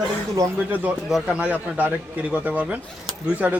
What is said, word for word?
কিন্তু লং বেল্টের দরকার নাই, আপনি ডাইরেক্ট ক্যারি করতে পারবেন। দুই সাইডে